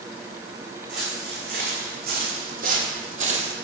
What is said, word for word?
(no speech)